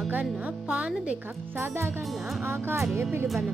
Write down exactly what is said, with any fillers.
ගන්නා පාන දෙකක් සාදා ගන්නා ආකාරය පිළිබඳව